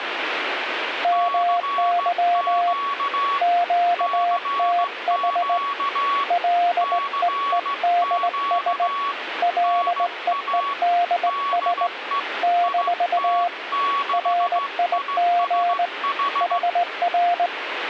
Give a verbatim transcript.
(no speech)